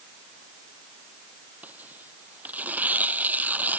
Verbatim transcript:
(no speech)